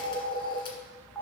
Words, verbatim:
(no speech)